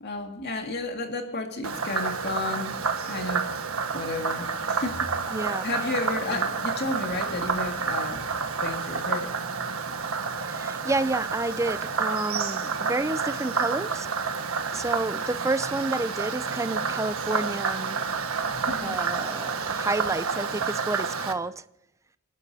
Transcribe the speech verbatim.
Well, yeah, yeah, that that part is kind of fun, kind of whatever. Yeah. Have you ever uh, you told me, right, that you have, um, painted her Yeah, yeah, I did. Um, various different colors. So the first one that I did is kind of Californian uh, highlights, I think is what it's called.